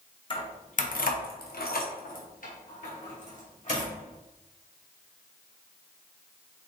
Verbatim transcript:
(no speech)